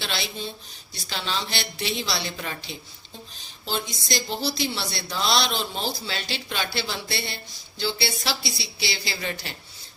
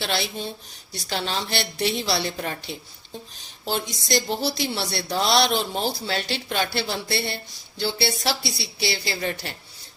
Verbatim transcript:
कर आई हूँ जिसका नाम है दही वाले पराठे। और इससे बहुत ही मज़ेदार और माउथ मेल्टेड पराठे बनते हैं जो कि सब किसी के फेवरेट हैं।